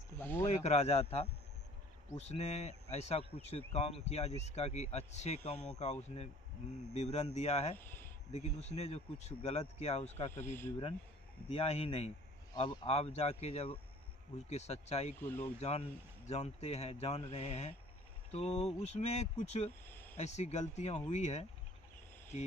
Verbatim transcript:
वो एक राजा था, उसने ऐसा कुछ काम किया जिसका कि अच्छे कामों का उसने विवरण दिया है, लेकिन उसने जो कुछ गलत किया उसका कभी विवरण दिया ही नहीं। अब आप जाके जब उसके सच्चाई को लोग जान जानते हैं जान रहे हैं तो उसमें कुछ ऐसी गलतियां हुई है